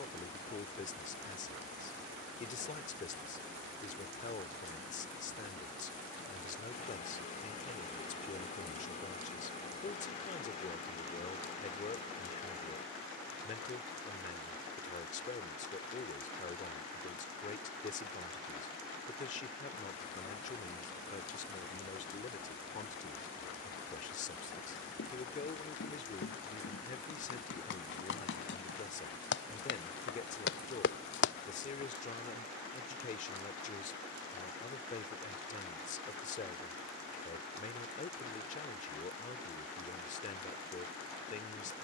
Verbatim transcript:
properly be called business assets. He dislikes business, is repelled from its standards, and has no place in any of its purely commercial branches. There are two kinds of work in the world, head work and hand work, mental and manual, but her experiments were always carried on against great disadvantages because she had not the financial means to purchase more than the most limited quantities of the precious substance. He would go away from his room using every cent he owned lying on the dresser, and then forget to lock the door. The serious drama and education lectures and other favourite entertainments of the Selden. They may not openly challenge you or argue if you understand up for things